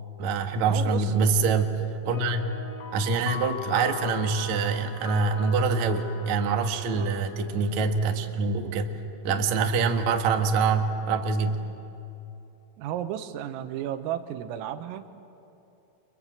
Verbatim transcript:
ما بحب العب شطرنج جدا، بص. بس برضه يعني عشان يعني برضه تبقى عارف انا مش يعني انا مجرد هاوي، يعني ما اعرفش التكنيكات بتاعت الشطرنج وكده. لا بس انا اخري يعني بعرف العب، بس بلعب بلعب كويس جدا. هو بص، انا الرياضات اللي بلعبها